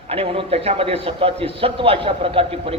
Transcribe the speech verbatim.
आणि म्हणून त्याच्यामध्ये सत्वाची सत्व अशा प्रकारची